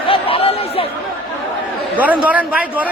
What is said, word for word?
ধরেন ধরেন ভাই ধরেন।